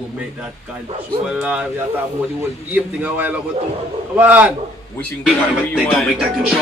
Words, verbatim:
Make that controller. We are talking about the whole game thing a while ago too. Come on. Wishing we gotta make that control.